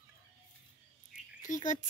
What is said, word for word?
কি করছে?